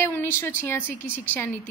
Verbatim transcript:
उन्नीस सौ छियासी की शिक्षा नीति